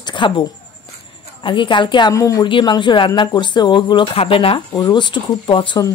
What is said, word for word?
খাবো। আগে কালকে আম্মু মুরগির মাংস রান্না করছে, ওগুলো খাবে না, ও রোস্ট খুব পছন্দ।